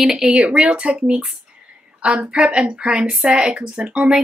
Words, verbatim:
a Real Techniques um, Prep and Prime set. It comes with an all night